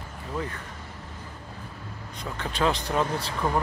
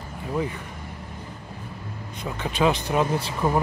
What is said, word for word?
Evo ih. Svaka čast radnici komunalne